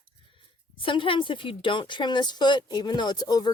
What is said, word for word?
Sometimes if you don't trim this foot, even though it's over